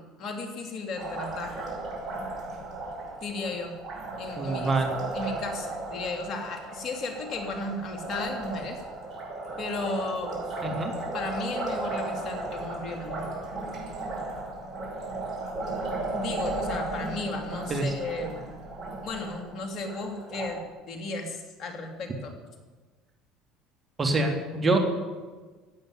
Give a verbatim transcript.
más difícil de tratar, diría yo, en, en, mi, en mi caso, diría yo. O sea, sí es cierto que hay buenas amistades, mujeres, pero uh-huh. para mí es mejor la amistad entre un hombre y una mujer. Digo, o sea, para mí va, no sí. sé, bueno, no sé, vos qué dirías al respecto. O sea, yo